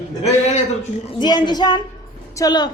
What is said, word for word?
জিয়ান জিশান চলো।